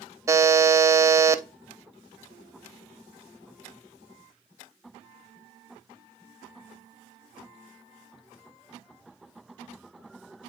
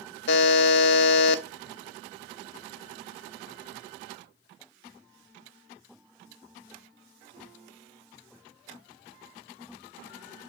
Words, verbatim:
(no speech)